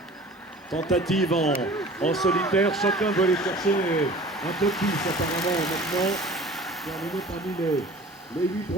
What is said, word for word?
Tentative en, en solitaire, chacun veut aller chercher un peu plus apparemment maintenant. Terminé parmi les, les huit